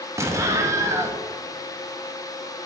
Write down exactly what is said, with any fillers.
(no speech)